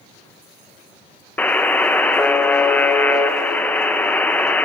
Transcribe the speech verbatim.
(no speech)